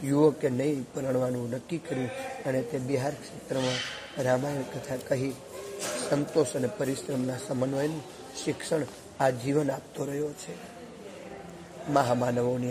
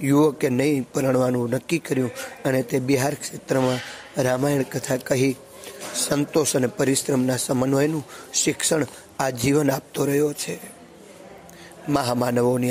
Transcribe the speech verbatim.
युवके नहीं परણવાનું નક્કી કર્યું અને તે બિહાર ક્ષેત્રમાં રામાયણ કથા કહી સંતોષ અને પરિશ્રમના સમન્વયનું શિક્ષણ આજીવન આપતો રહ્યો છે. મહામાનવોની